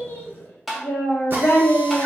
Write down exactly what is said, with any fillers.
You're running.